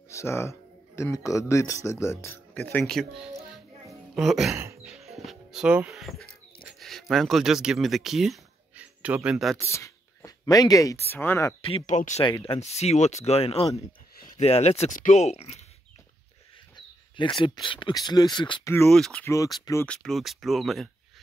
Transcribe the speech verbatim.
So let me do it like that. Okay, thank you. So my uncle just gave me the key to open that main gate. I wanna peep outside and see what's going on there. Let's explore. Let's explore, let's explore, explore, explore, explore, explore, man.